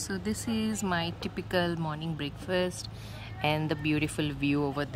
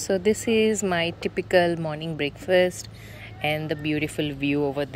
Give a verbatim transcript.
So this is my typical morning breakfast and the beautiful view over there.